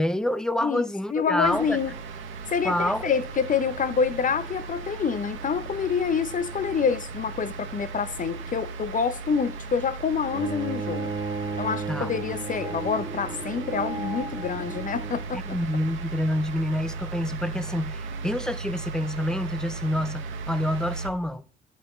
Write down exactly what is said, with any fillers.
Meio e o Isso. arrozinho E o e a alga, arrozinho. com Seria a alga. perfeito, porque teria o carboidrato e a proteína. Então eu comeria isso, eu escolheria isso, uma coisa para comer para sempre, porque eu, eu gosto muito, tipo, eu já como há anos e não enjoo. Então acho que Tá. poderia ser, agora o para sempre é algo muito grande, né? É muito grande, menina, é isso que eu penso, porque assim, eu já tive esse pensamento de assim, nossa, olha, eu adoro salmão.